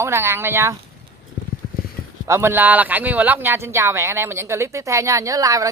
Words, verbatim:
đang ăn đây nha. Và mình là, là Khải Nguyên Vlog nha. Xin chào và hẹn anh em mình những clip tiếp theo nha. Nhớ like và